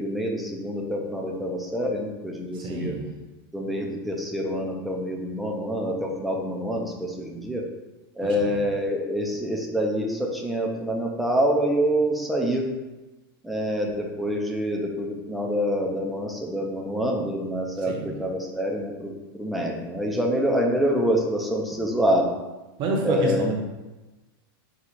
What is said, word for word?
do meio do segundo até o final da oitava série, né? Que hoje em dia Sim. seria do meio do terceiro ano até o meio do nono ano, até o final do nono ano, se fosse hoje em dia. É, esse, esse daí só tinha o fundamental, aí eu saí é, depois, de, depois do final da, da nossa, do nono ano, nessa época da oitava série, né, pro, pro médio. Aí já melhor, aí melhorou, a situação de ser zoada. Mas não foi é, questão